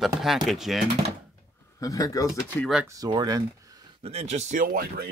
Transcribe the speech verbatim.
the package in. And there goes the T-Rex sword and the Ninja Steel White Ranger.